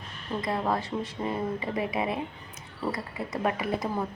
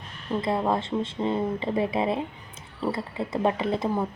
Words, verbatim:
ఇంకా washing machine ఉంటే బెటరే. ఇంకా అక్కడైతే బట్టలు అయితే మొత్తం